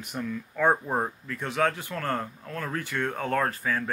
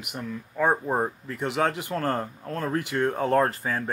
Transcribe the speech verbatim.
some artwork because I just want to I want to reach a, a large fan base.